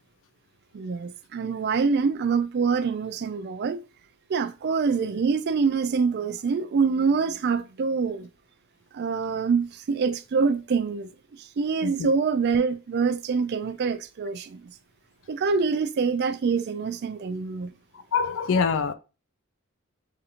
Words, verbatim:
Yes, and violin, our poor innocent boy, yeah, of course, he is an innocent person who knows how to um explode things. He is so well versed in chemical explosions. We can't really say that he is innocent anymore. Yeah,